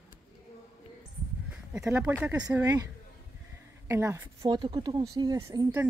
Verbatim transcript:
Esta es la puerta que se ve en las fotos que tú consigues en internet.